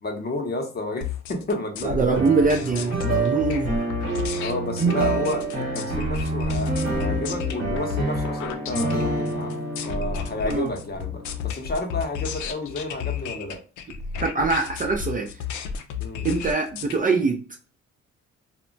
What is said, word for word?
مجنون يا اسطى مجنون. ده مجنون بجد يعني مجنون اوفر. اه بس لا هو التمثيل نفسه هيعجبك والممثل نفسه اصلا انت هيعجبك يعني بقى. بس مش عارف بقى هيعجبك قوي زي ما عجبني ولا لا. طب انا هسألك سؤال، انت بتؤيد